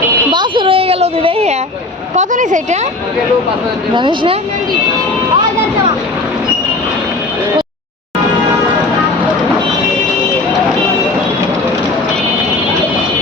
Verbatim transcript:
বাছুর হয়ে গেল দিদি। কত নিস এটা জানিস না?